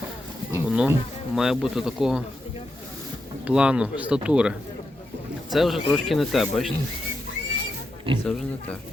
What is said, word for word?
Воно має бути такого плану, статури. Це вже трошки не те, бачите? Це вже не те.